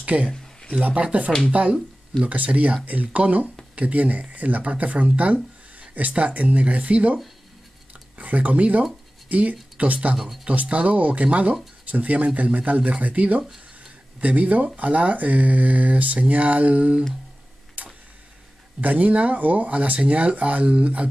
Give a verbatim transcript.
que la parte frontal, lo que sería el cono que tiene en la parte frontal, está ennegrecido, recomido y tostado. Tostado o quemado, sencillamente el metal derretido, debido a la eh, señal dañina o a la señal al, al